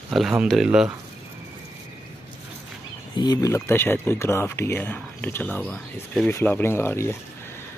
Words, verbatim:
अल्हम्दुलिल्लाह। ये भी लगता है शायद कोई ग्राफ्ट ही है जो चला हुआ है, इस पर भी फ्लावरिंग आ रही है।